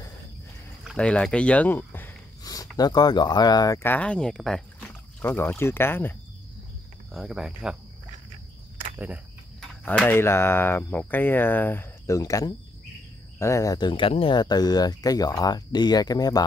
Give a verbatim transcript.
Đây là cái vớn, nó có gọ cá nha các bạn, có gọ chứa cá nè. Đó, các bạn thấy không? Đây nè. Ở đây là một cái tường cánh. Ở đây là tường cánh từ cái gọ đi ra cái mé bờ.